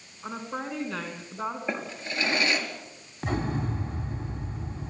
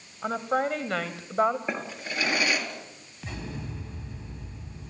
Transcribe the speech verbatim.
On a Friday night, about